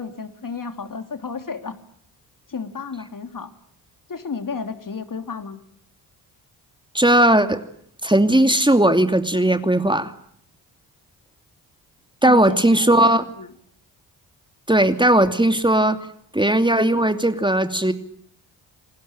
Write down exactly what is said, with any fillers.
已经吞咽好多次口水了，挺棒的，很好。这是你未来的职业规划吗？这曾经是我一个职业规划，但我听说，对，但我听说别人要因为这个职